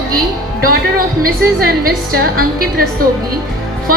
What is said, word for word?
daughter of Missus and Mister Ankit Rastogi,